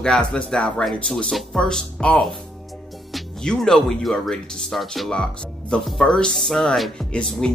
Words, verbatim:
Guys, let's dive right into it. So first off, you know when you are ready to start your locks. The first sign is when